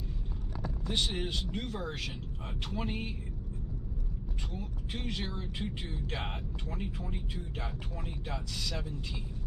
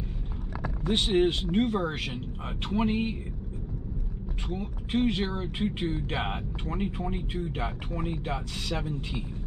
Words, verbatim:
This is new version uh, twenty twenty twenty-two dot twenty twenty-two dot twenty dot seventeen.